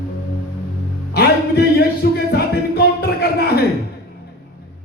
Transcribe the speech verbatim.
आज मुझे यीशु के साथ इनकाउंटर करना है।